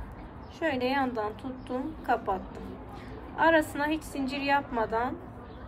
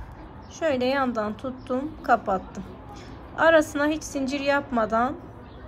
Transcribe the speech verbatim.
Şöyle yandan tuttum, kapattım. Arasına hiç zincir yapmadan